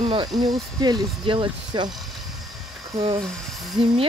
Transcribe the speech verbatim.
Мы не успели сделать все к зиме.